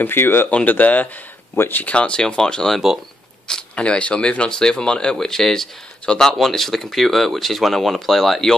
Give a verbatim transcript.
computer under there, which you can't see unfortunately, but anyway, so moving on to the other monitor, which is, so that one is for the computer, which is when I want to play like your